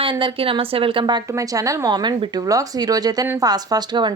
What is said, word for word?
అందరికీ నమస్తే, welcome back to my channel mom and bit vlogs. ఈ రోజు అయితే నేను ఫాస్ట్ ఫాస్ట్గా వంట